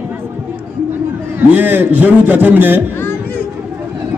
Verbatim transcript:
Ni ye jeune jateminɛ